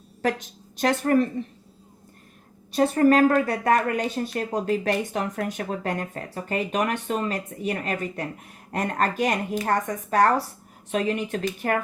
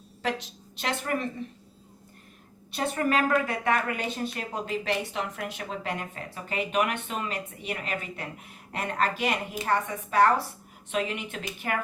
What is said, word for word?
but just rem just remember that that relationship will be based on friendship with benefits, okay? Don't assume it's, you know, everything. And again, he has a spouse, so you need to be careful.